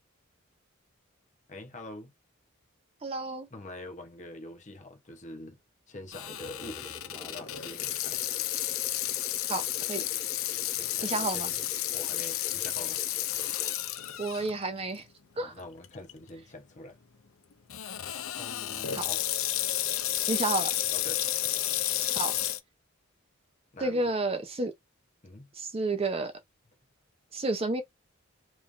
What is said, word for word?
哎，Hello，Hello，那我们来玩个游戏好了，就是先想一个物品，然后让别人猜。好，可以。你想好了吗？我还没，你想好了吗？我也还没。那我们看谁先想出来。好，你想好了 ？OK。好，这个是，嗯，是个是有生命。